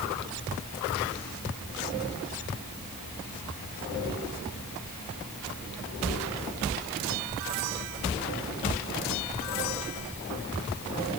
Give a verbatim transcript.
(no speech)